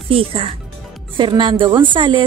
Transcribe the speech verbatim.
fija. Fernando González,